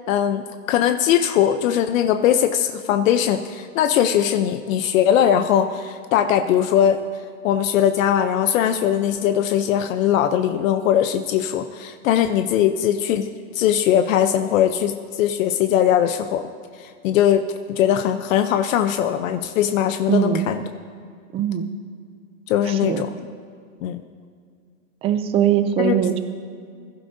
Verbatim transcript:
嗯，可能基础就是那个 basics foundation，那确实是你你学了，然后大概比如说我们学了 Java，然后虽然学的那些都是一些很老的理论或者是技术，但是你自己自去自学 Python 或者去自学 C 加加的时候，你就觉得很很好上手了嘛，你最起码什么都能看懂，嗯，就是那种，嗯，哎，所以所以你